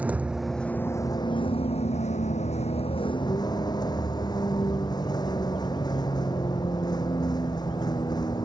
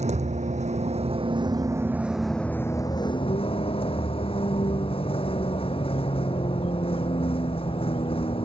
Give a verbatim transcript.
(no speech)